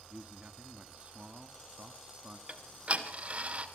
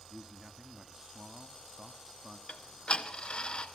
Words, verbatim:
using nothing but a small, soft sponge.